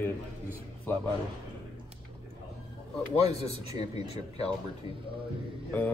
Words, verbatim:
Just flat body. Uh, why is this a championship caliber team? Uh,